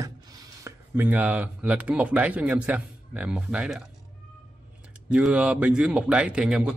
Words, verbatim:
Mình uh, lật cái mộc đáy cho anh em xem. Này, mộc đáy đấy ạ. Như uh, bên dưới mộc đáy thì anh em có